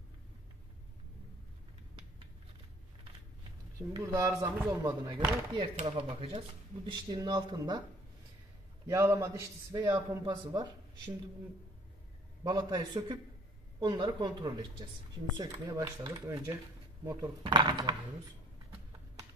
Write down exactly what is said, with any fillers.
Şimdi burada arızamız olmadığına göre diğer tarafa bakacağız. Bu dişlinin altında yağlama dişlisi ve yağ pompası var. Şimdi bu balatayı söküp onları kontrol edeceğiz. Şimdi sökmeye başladık. Önce motor kutumumuzu alıyoruz.